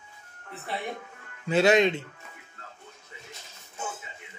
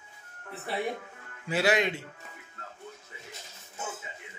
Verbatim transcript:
इसका ये मेरा आईडी